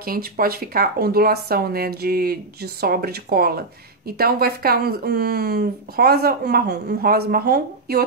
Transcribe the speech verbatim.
quente pode ficar ondulação, né, de, de sobra de cola. Então vai ficar um, um rosa, um marrom, um rosa, marrom e outro